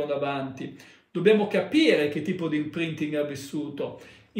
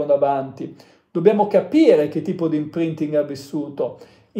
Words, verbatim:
davanti. Dobbiamo capire che tipo di imprinting ha vissuto.